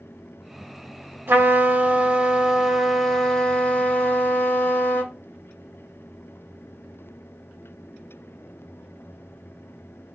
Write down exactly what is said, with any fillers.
(no speech)